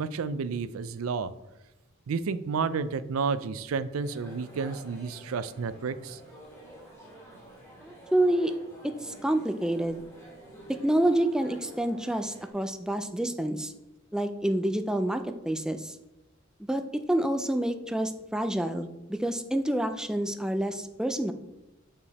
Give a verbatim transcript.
Much unbelief as law. Do you think modern technology strengthens or weakens these trust networks? Actually, it's complicated. Technology can extend trust across vast distance, like in digital marketplaces. But it can also make trust fragile because interactions are less personal.